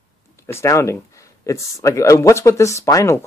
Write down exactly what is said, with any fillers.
astounding. It's like, uh, what's with this spinal